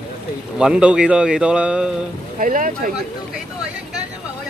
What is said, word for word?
揾到幾多幾多啦。係啦，隨緣。揾到幾多啊？一陣間因為我有。